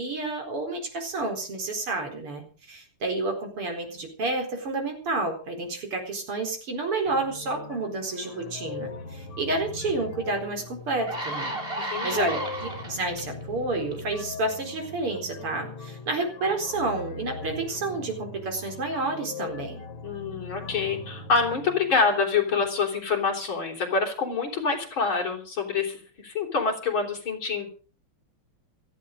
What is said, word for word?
ou medicação, se necessário, né? Daí o acompanhamento de perto é fundamental para identificar questões que não melhoram só com mudanças de rotina e garantir um cuidado mais completo também. Mas olha, priorizar esse apoio faz bastante diferença, tá? Na recuperação e na prevenção de complicações maiores também. Hum, ok. Ah, muito obrigada, viu, pelas suas informações. Agora ficou muito mais claro sobre esses sintomas que eu ando sentindo.